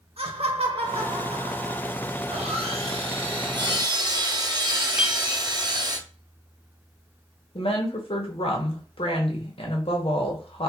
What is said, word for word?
The men preferred rum, brandy, and above all, hot